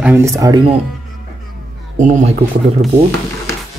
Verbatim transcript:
I mean this Arduino Uno microcontroller board.